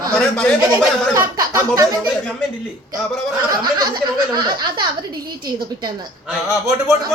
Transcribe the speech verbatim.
അത് അവര് ഡിലീറ്റ് ചെയ്തു പിറ്റേന്ന്.